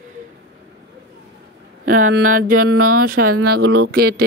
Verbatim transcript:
রান্নার জন্য সজনাগুলো কেটে